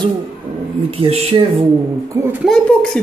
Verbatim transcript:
הוא מתיישב, הוא כמו היפוקסי.